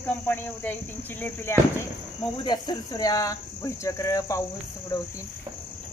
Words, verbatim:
Company उद्या तीनची लेपिले आमचे, मग उद्या सुरसुऱ्या भुईचक्र पाऊस उडवतील.